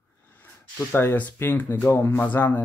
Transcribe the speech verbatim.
Tutaj jest piękny gołąb mazany.